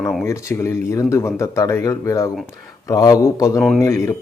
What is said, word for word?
முயற்சிகளில் இருந்து வந்த தடைகள் விலகும். ராகு பதினொன்னில் இருப்ப